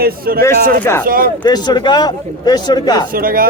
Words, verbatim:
তেইশশো টাকা তেইশশো টাকা তেইশশো টাকা